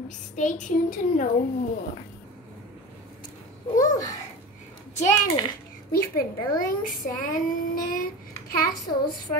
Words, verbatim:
Stay tuned to know more. Ooh, Jenny, we've been building sand castles for